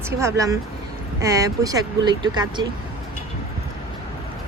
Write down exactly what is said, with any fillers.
আজকে ভাবলাম পোশাকগুলো একটু কাচি।